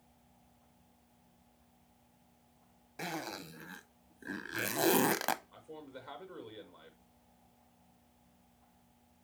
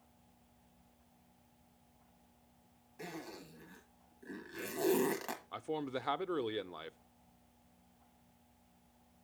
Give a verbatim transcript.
I formed the habit early in life.